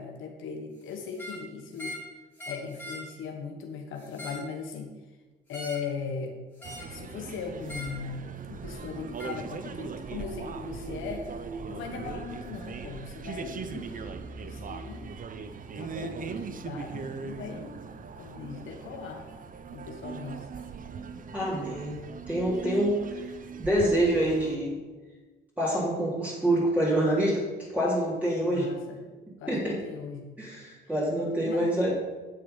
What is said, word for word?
Depende. Eu sei que isso é, influencia muito o mercado de trabalho, mas assim, é, se você é um pessoa de como eu sei que você é, não vai demorar muito não. She said she's going to be here like eight o'clock. And then Amy should be here. Amém. Tenho, tenho desejo aí de passar um concurso público para jornalista, que quase não tem hoje. Quase não tem hoje. Quase não tem, mas é.